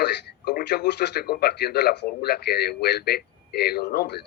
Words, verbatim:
Entonces, con mucho gusto estoy compartiendo la fórmula que devuelve eh, los nombres.